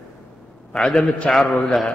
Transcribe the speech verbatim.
وعدم التعرض لها.